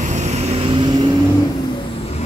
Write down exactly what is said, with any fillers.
(no speech)